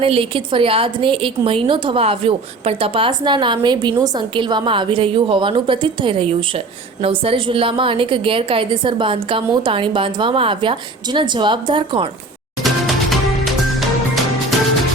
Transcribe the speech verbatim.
લેખિત ફરિયાદને એક મહિનો થવા આવ્યો પણ તપાસના નામે ભીનું સંકેલવામાં આવી રહ્યું હોવાનું પ્રતીત થઈ રહ્યું છે। નવસારી જિલ્લામાં અનેક ગેરકાયદેસર બાંધકામો તાણી બાંધવામાં આવ્યા, જેના જવાબદાર કોણ?